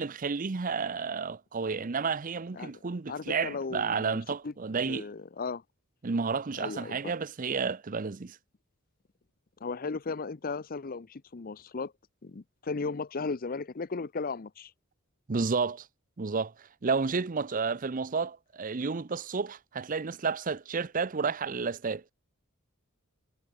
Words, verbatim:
مخليها قوية، انما هي ممكن ع- تكون عارف انت بتلعب لو على نطاق شديت ضيق. اه آه، المهارات مش ايوه احسن ايوه حاجة، فاهم. بس هي بتبقى لذيذة. هو حلو فيها، ما انت مثلا لو مشيت في المواصلات تاني يوم ماتش اهلي والزمالك هتلاقي كله بيتكلم عن الماتش. بالظبط بالظبط. لو مشيت مت- في المواصلات اليوم ده الصبح هتلاقي الناس لابسة تيشيرتات ورايحة الاستاد.